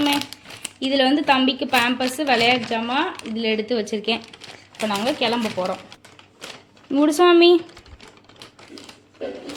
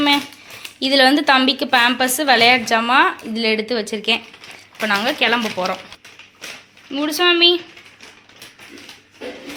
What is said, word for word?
இதில் வந்து தம்பிக்கு பேம்பர்ஸு விளையாட்டு ஜாமா இதில் எடுத்து வச்சுருக்கேன். இப்போ நாங்கள் கிளம்ப போகிறோம். முடிச்சு மாமி.